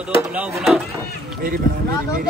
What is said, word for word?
दो बुलाओ बुलाओ मेरी बनाओ मेरी मेरी